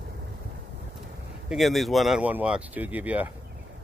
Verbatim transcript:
Again, these one-on-one walks too give you a